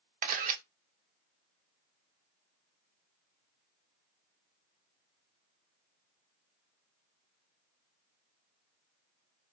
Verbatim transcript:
(no speech)